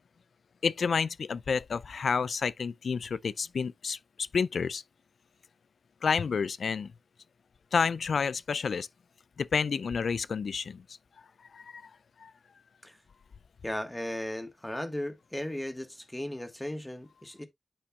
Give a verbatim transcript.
It reminds me a bit of how cycling teams rotate spin, s- sprinters, climbers, and time trial specialists depending on the race conditions. Yeah, and another area that's gaining attention is it